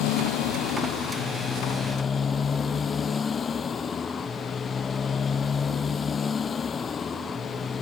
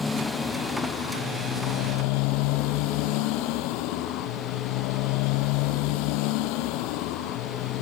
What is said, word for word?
(no speech)